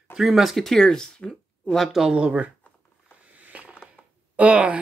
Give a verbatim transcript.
Three Musketeers leapt all over. Ugh.